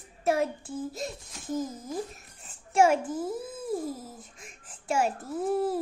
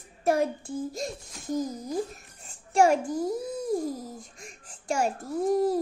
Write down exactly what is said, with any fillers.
study, he studies, study.